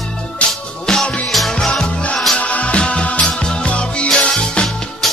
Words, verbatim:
(no speech)